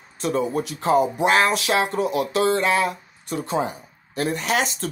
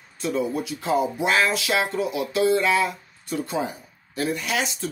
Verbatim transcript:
to the what you call brow chakra or third eye to the crown. And it has to